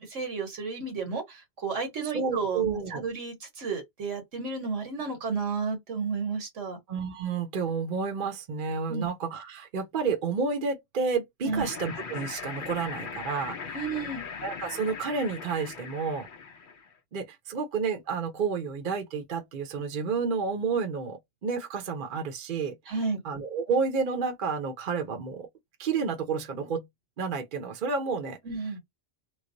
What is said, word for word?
整理をする意味でも、こう相手の意図そうをそう。探りつつでやってみるのもありなのかなって思いました。うーん、って思いますね。うん。なんかやっぱり思い出って美化した部分しか残らないから、うん。なんかその彼に対しても、で、すごくね、あの好意を抱いていたっていうその自分の思いのね、深さもあるし、はい。あの思い出の中の彼はもう綺麗なところしか残らないっていうのは、それはもうねうん。